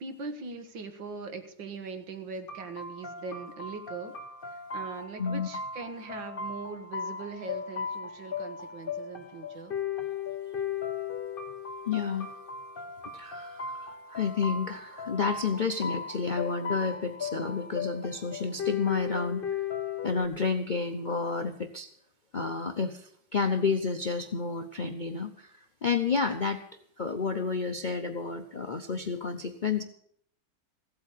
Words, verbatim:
People feel safer experimenting with cannabis than liquor, and like which can have more visible health and social consequences in future. Yeah, I think that's interesting actually. I wonder if it's uh, because of the social stigma around, you know, drinking, or if it's uh, if cannabis is just more trendy now. And yeah, that uh, whatever you said about uh, social consequences